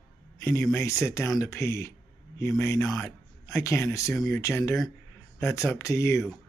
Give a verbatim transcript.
and you may sit down to pee. You may not. I can't assume your gender. That's up to you.